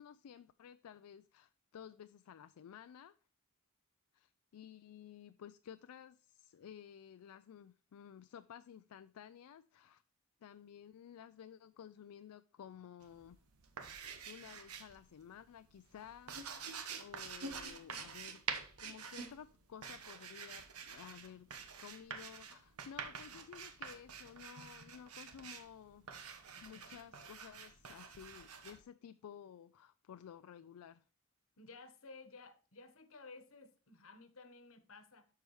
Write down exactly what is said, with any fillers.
no siempre, tal vez dos veces a la semana. Y pues que otras, eh, las mm, mm, sopas instantáneas también las vengo consumiendo como una vez a la semana quizás, o a ver, como que otra cosa podría haber comido. No, pues yo siento que eso, no, no consumo muchas cosas así, de ese tipo por lo regular. Ya sé, ya, ya sé que a veces a mí también me pasa